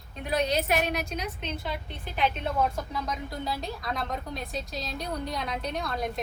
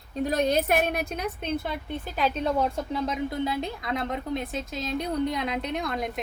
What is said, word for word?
ఇందులో ఏ శారీ నచ్చినా screen shot తీసి టైటిల్లో వాట్సాప్ నెంబర్ ఉంటుందండి, ఆ నెంబర్కు మెసేజ్ చేయండి. ఉంది అని అంటేనే ఆన్లైన్